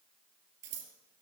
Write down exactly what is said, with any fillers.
(no speech)